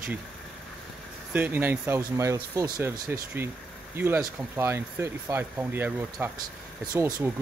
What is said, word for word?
thirty-nine thousand miles, full service history, U L E Z compliant, thirty-five pound a year road tax. It's also a